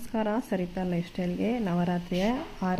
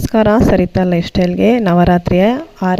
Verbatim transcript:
ನಮಸ್ಕಾರ, ಸರಿತಾ ಲೈಫ್ ಸ್ಟೈಲ್ಗೆ ನವರಾತ್ರಿಯ ಆರ